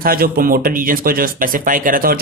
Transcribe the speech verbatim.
था जो promoter regions को जो स्पेसिफाई करा था और